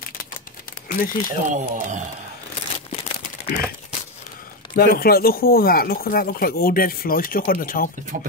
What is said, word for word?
This is... Oh. That looks like, look at all that, look at that, looks like all dead flies stuck on the top. The top